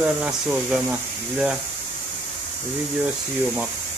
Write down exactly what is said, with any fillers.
Специально создана для видеосъемок.